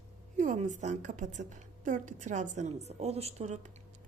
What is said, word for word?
Yuvamızdan kapatıp dörtlü trabzanımızı oluşturup